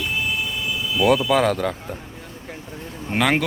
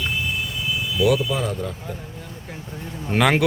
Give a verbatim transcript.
ਬਹੁਤ ਭਾਰਾ ਦਰਖਤ ਹੈ। ਨੰਗ